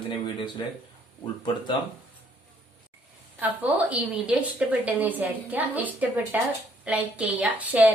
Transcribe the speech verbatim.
ഇതിനെ വീഡിയോസിൽ ഉൾപ്പെടുത്താം. അപ്പോ ഈ വീഡിയോ ഇഷ്ടപ്പെട്ടെന്ന് വിചാരിക്കുക. ഇഷ്ടപ്പെട്ട ലൈക്ക് ചെയ്യുക, ഷെയർ